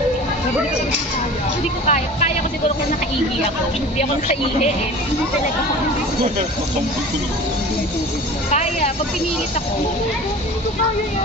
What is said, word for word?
Hindi ko kaya. Kaya ko siguro kung nakaigi ako. Hindi ako nakaigi eh. Hindi talaga. Kaya, pag pinilit ako.